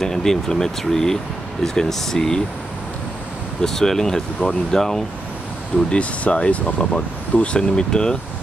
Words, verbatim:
Anti-inflammatory, as you can see, the swelling has gone down to this size of about two centimeters.